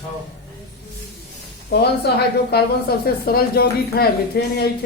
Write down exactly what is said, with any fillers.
कौन सा हाइड्रोकार्बन सबसे सरल यौगिक है? मीथेन या